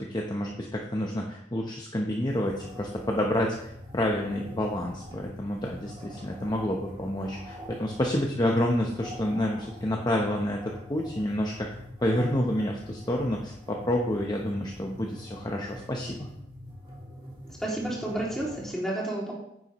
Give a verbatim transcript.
Всё-таки это, может быть, как-то нужно лучше скомбинировать и просто подобрать правильный баланс. Поэтому да, действительно, это могло бы помочь. Поэтому спасибо тебе огромное за то, что, наверно, всё-таки направила на этот путь и немножко повернула меня в ту сторону. Попробую, я думаю, что будет всё хорошо. Спасибо. Спасибо, что обратился. Всегда готова пом